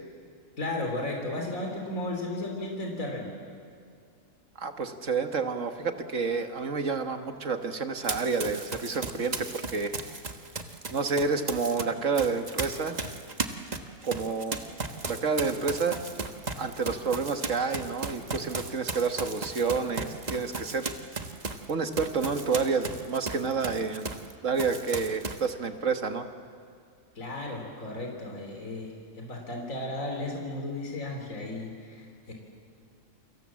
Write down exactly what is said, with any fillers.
Claro, correcto. Básicamente como el servicio al cliente en terreno. Ah, pues excelente, hermano. Fíjate que a mí me llama mucho la atención esa área del servicio al cliente porque, no sé, eres como la cara de la empresa, como la cara de la empresa ante los problemas que hay, ¿no? Y tú siempre tienes que dar soluciones, tienes que ser un experto, ¿no? En tu área, más que nada en el área que estás en la empresa, ¿no? Claro, correcto. Eh, es bastante agradable eso, como tú dices, Ángel. Ahí